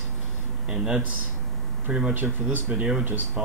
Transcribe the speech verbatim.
And that's pretty much it for this video. Just follow